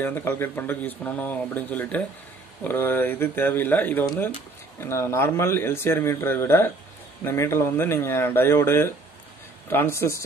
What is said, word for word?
வந்து கால்குலேட் பண்ணுறதுக்கு யூஸ் பண்ணணும் அப்படின்னு சொல்லிட்டு ஒரு இது தேவையில்லை. இது வந்து நார்மல் எல்சிஆர் மீட்டரை விட இந்த மீட்டரில் வந்து நீங்கள் டயோடு டிரான்சிஸ்டர்